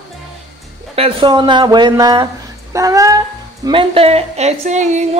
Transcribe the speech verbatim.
Persona buena, nada, mente, exigua.